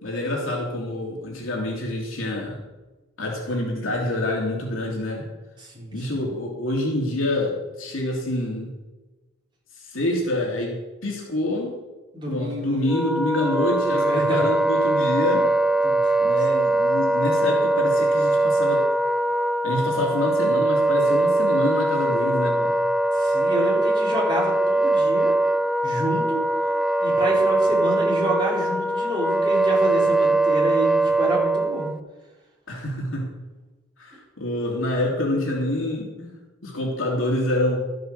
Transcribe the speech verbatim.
Mas é engraçado como antigamente a gente tinha a disponibilidade de horário muito grande, né? Sim, Bicho, sim. ho- hoje em dia chega assim, sexta, aí piscou, pronto, Domingo. domingo, domingo à noite, já se preparando para outro dia, né? E nessa época parecia que a gente passava, a gente passava o final de semana, mas parecia uma semana na casa deles, né, pô? Sim, eu lembro que a gente jogava todo dia junto e para ir final de semana e jogar junto de novo, o que a gente ia fazer a semana inteira e tipo, era muito bom. Ô, Na época não tinha nem. Os computadores eram